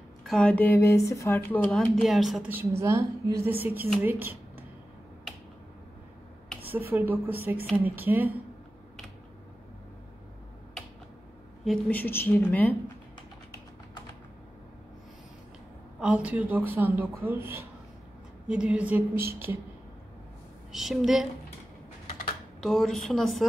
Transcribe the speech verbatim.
K D V'si farklı olan diğer satışımıza yüzde sekizlik sıfır virgül dokuz seksen iki yetmiş üç yirmi altı yüz doksan dokuz yedi yüz yetmiş iki. Şimdi doğrusu nasıl?